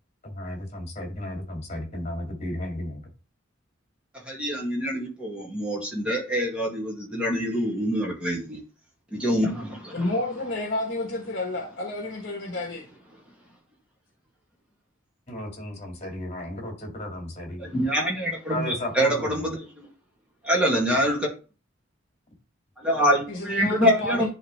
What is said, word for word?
നന്നായിട്ട് സംസാരിക്കണമായിട്ട് സംസാരിക്കേണ്ടെന്നൊക്കെ തീരുമാനിക്കുന്നുണ്ട്. ഹരി അങ്ങനെയാണെങ്കിൽ പോവാം. മോഡ്സിന്റെ ഏകാധിപത്യത്തിലാണ് ഈ റൂം നടക്കുന്നത്. മോഡ്സിന്റെ ഏകാധിപത്യത്തിലല്ല. അല്ല, ഒരു മിനിറ്റ് ഒരു മിനിറ്റ് ഹരി സംസാരിക്കുന്നത് ഭയങ്കര ഉച്ചത്തിലാ സംസാരിക്കുന്നത്. ഞാൻ ഇടപെടുമ്പോ അല്ലല്ല ഞാൻ